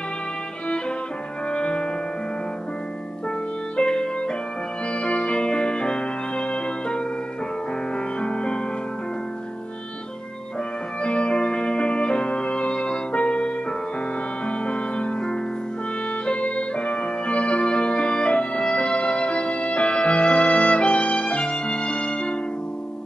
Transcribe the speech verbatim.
(no speech)